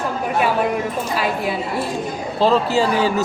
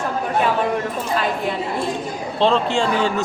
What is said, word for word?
সম্পর্কে আমার ওরকম আইডিয়া নেই। পরকীয়া নিয়ে